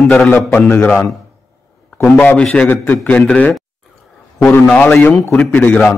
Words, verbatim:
எழுந்தருள பண்ணுகிறான். கும்பாபிஷேகத்துக்கென்று ஒரு நாளையும் குறிப்பிடுகிறான்.